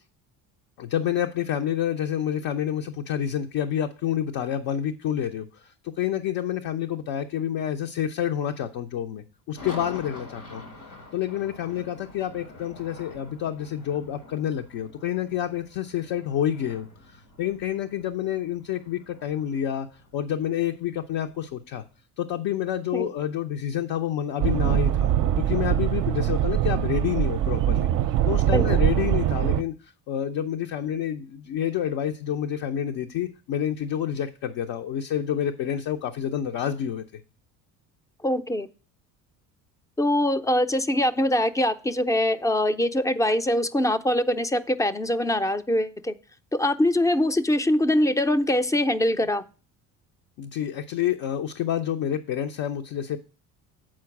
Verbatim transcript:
जब मैंने अपनी फैमिली को जैसे मेरी फैमिली ने मुझसे पूछा रीज़न कि अभी आप क्यों नहीं बता रहे, आप वन वीक क्यों ले रहे हो? तो कहीं न कहीं जब मैंने फैमिली को बताया कि अभी मैं एज़ अ सेफ साइड होना चाहता हूँ जॉब में, उसके बाद मैं देखना चाहता हूँ। तो लेकिन मेरी फैमिली ने कहा था कि आप एकदम से जैसे अभी तो आप जैसे जॉब आप करने लग गए हो, तो कहीं न कहीं आप एक तरह से सेफ साइड हो ही गए हो। लेकिन कहीं न कहीं जब मैंने उनसे एक वीक का टाइम लिया और जब मैंने एक वीक अपने आप को सोचा, तो तब भी मेरा जो जी, अ, जो डिसीज़न था वो मन अभी ना ही था। क्योंकि मैं अभी भी जैसे होता है ना कि आप रेडी नहीं हो प्रॉपर्ली, तो उस टाइम मैं बिल्कुल। रेडी ही नहीं था। लेकिन अ, जब मेरी फैमिली ने ये जो एडवाइस जो मुझे फैमिली ने दी थी, मैंने इन चीज़ों को रिजेक्ट कर दिया था और इससे जो मेरे पेरेंट्स हैं वो काफ़ी ज़्यादा नाराज़ भी हुए थे। ओके। तो अ, जैसे कि आपने बताया कि आपकी जो है अ, ये जो एडवाइस है उसको ना फॉलो करने से आपके पेरेंट्स जो है नाराज़ भी हुए थे। तो आपने जो है वो सिचुएशन को देन लेटर ऑन कैसे हैंडल करा? जी, एक्चुअली अ, उसके बाद जो मेरे पेरेंट्स हैं मुझसे जैसे